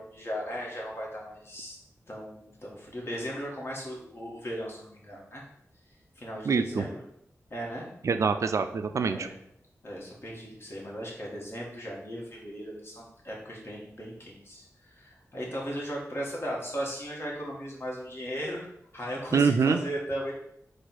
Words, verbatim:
já, né, já não vai estar mais tão, tão frio. Dezembro já começa o, o verão, se não me engano, né? Final de Isso. dezembro. É, né? Exato, exato, exatamente. É, é só perdido isso aí, mas acho que é dezembro, janeiro, fevereiro, ali são épocas bem, bem quentes. Aí talvez eu jogue para essa data. Só assim eu já economizo mais um dinheiro, aí eu consigo uhum. fazer também